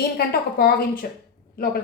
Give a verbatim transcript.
దీనికంటే ఒక పావు ఇంచు లోపల